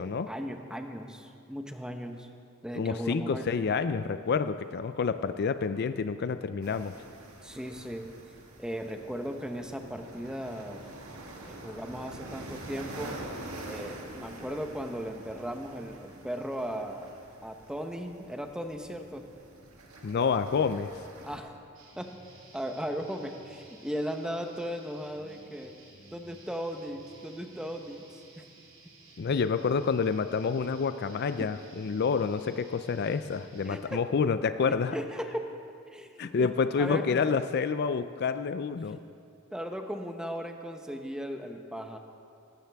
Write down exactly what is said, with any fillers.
¿no? Años, años, muchos años, desde que Como cinco o jugamos el seis juego. años, recuerdo, que quedamos con la partida pendiente y nunca la terminamos. Sí, sí. Eh, recuerdo que en esa partida que jugamos hace tanto tiempo, eh, me acuerdo cuando le enterramos el, el perro a, a Tony. Era Tony, ¿cierto? No a Gómez. Ah, a, a Gómez. Y él andaba todo enojado y que, ¿dónde está Onix? ¿Dónde está Onix? No, yo me acuerdo cuando le matamos una guacamaya, un loro, no sé qué cosa era esa. Le matamos uno, ¿te acuerdas? Y después A tuvimos que ir a la ver, selva a buscarle uno. tardó como una hora en conseguir el, el paja.